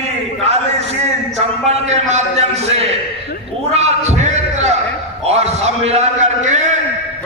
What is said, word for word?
कालीसीन चंबल के माध्यम से पूरा क्षेत्र और सब मिला करके